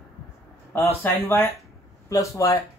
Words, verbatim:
sign Y plus Y